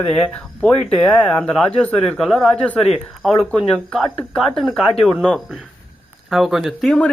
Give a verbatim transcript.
போயிட்டு அந்த ராஜேஸ்வரி இருக்கல ராஜேஸ்வரி அவளுக்கு கொஞ்சம் காட்டு காட்டுன்னு காட்டி விடணும். அவள் கொஞ்சம் திமிரு